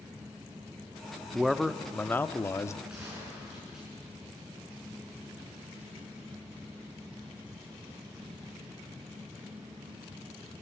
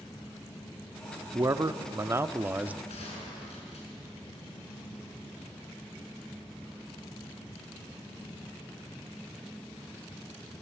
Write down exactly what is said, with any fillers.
Whoever monopolized